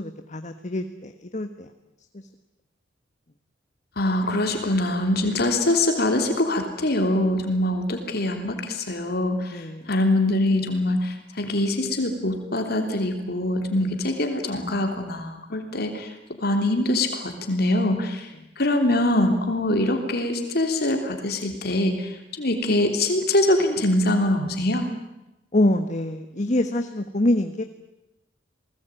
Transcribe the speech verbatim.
이렇게 받아들일 때 이럴 때 약간 스트레스 음. 아 그러시구나. 진짜 스트레스 받으실 것 같아요. 정말 어떻게 안 받겠어요. 네. 다른 분들이 정말 자기 실수를 못 받아들이고 좀 이렇게 책임을 전가하거나 그럴 때 또 많이 힘드실 것 같은데요. 네. 그러면 어 이렇게 스트레스를 받으실 때 좀 이렇게 신체적인 증상은 오세요? 어 네. 이게 사실은 고민인 게